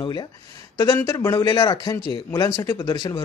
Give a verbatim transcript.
बनवल्या. तदनंतर बनवलेल्या राख्यांचे मुलांसाठी प्रदर्शन